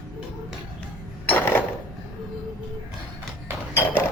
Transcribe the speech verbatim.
(no speech)